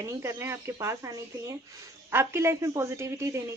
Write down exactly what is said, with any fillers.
planning कर रहे हैं आपके पास आने के लिए, आपकी लाइफ में पॉजिटिविटी देने